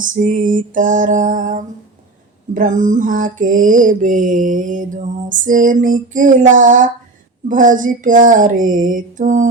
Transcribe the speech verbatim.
सीताराम। ब्रह्मा के वेदों से निकला भज प्यारे तू